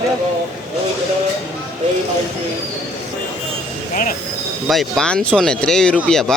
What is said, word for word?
ભાઈ પાંચસો ને ત્રેવીસ રૂપિયા